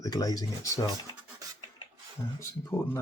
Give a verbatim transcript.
the glazing itself. Uh, it's important that